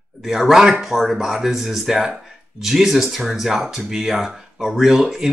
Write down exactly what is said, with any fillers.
The ironic part about it is, is that Jesus turns out to be a, a real